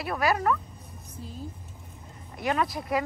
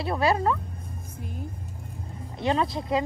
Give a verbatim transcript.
¿Va a llover, no? Sí. Yo no chequé.